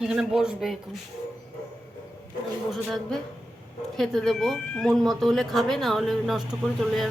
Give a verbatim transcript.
এখানে বসবে, এখন বসে থাকবে, খেতে দেবো, মন মতো হলে খাবে, না হলে নষ্ট করে চলে যাবে।